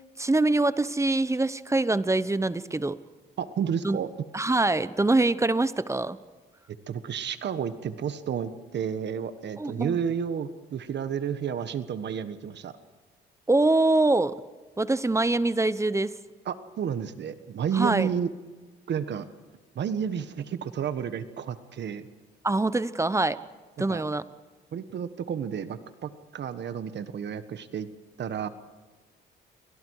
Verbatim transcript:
ちなみに私、東海岸在住なんですけど、あ、本当ですか？どはい、どの辺行かれましたか？えっと、僕、シカゴ行って、ボストン行って、わえっと、ニューヨーク、フィラデルフィア、ワシントン、マイアミ行きました。おー、私、マイアミ在住です。あ、そうなんですね。マイアはい。ミ、僕なんか、マイアミって結構トラブルが一個あって、あ、本当ですか？はい。なんか、どのような。トリップドットコムでバックパッカーの宿みたいなとこ予約して行ったら、